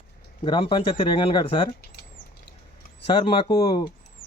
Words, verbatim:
గ్రామ panchayat రేంగన్ఘాట్ sir. Sir మాకు